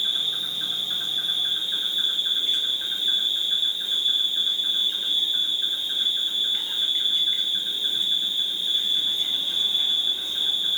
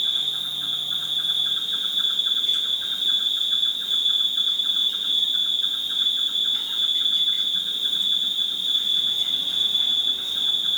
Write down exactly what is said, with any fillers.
(no speech)